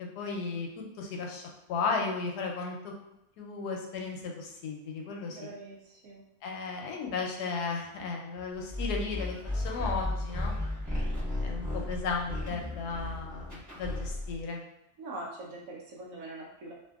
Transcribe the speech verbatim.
E poi tutto si lascia qua e io voglio fare quanto più esperienze possibili, quello sì. Ehm, e invece, eh, lo lo stile di vita che facciamo oggi, no, è un po' pesante da da gestire. No, c'è gente che secondo me non ha più la